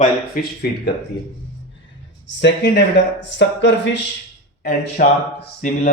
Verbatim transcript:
Pilot fish feed करती है। Second है बेटा सक्कर फिश एंड शार्क सिमिलर